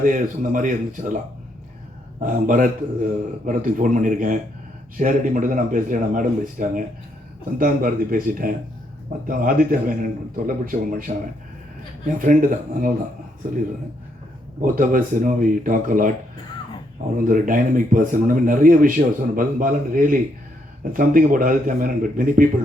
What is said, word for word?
அதே சொன்ன மாதிரியே இருந்துச்சு. அதெல்லாம் பரத் பரத்துக்கு ஃபோன் பண்ணியிருக்கேன். ஷேரடி மட்டும் தான் நான் பேசுகிறேன், நான் மேடம் பேசிட்டாங்க. சந்தான பாரதி பேசிட்டேன். மற்ற ஆதித்யா மேனன் தொல்லை பிடிச்ச ஒரு மனுஷன், என் ஃப்ரெண்டு தான், அதனால தான் சொல்லிடுறேன். Both of us you know we talk a lot. அவர் வந்து ஒரு டைனமிக் பர்சன். நிறைய விஷயம் சொன்ன Balan really something about Aditya Menon, but many people